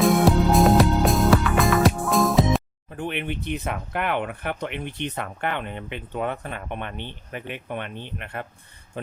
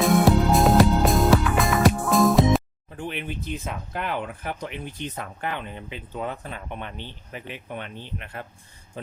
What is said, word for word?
มาดู เอ็น วี จี สามสิบเก้า นะครับตัว เอ็น วี จี สามสิบเก้าเนี่ยเป็นตัวลักษณะประมาณนี้เล็กๆประมาณนี้นะครับ